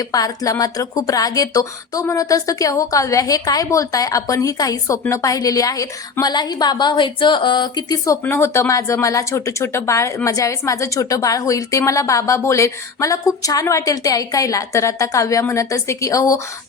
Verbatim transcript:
पार्थला मात्र खूप राग येतो. तो म्हणत असतो की अहो काव्या हे काय बोलताय, आपण ही काही स्वप्न पाहिलेली आहेत, मलाही बाबा व्हायचं किती स्वप्न होतं माझं, मला छोटं छोटं बाळ, ज्यावेळेस माझं छोटं बाळ होईल ते मला बाबा बोलेल, मला खूप छान वाटेल ते ऐकायला. तर आता काव्या म्हणत असते की अहो